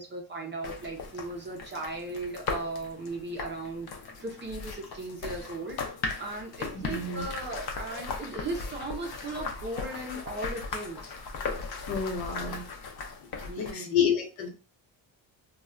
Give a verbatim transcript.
will find out like he was a child, uh, maybe around fifteen to sixteen years old, and it's like uh, and it- his song was full of gold and all the things. Oh wow. Like, see, like the